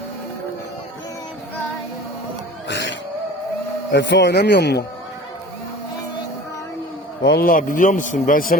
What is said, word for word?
Efe oynamıyor mu? Vallahi biliyor musun ben sana